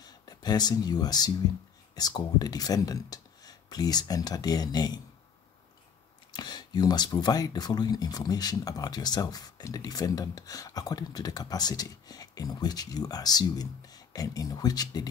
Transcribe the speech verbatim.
The person you are suing is called the defendant. Please enter their name. You must provide the following information about yourself and the defendant according to the capacity in which you are suing and in which the